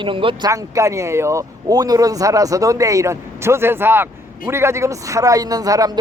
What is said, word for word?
이런 것 잠깐이에요. 오늘은 살아서도 내일은 저 세상 우리가 지금 살아있는 사람들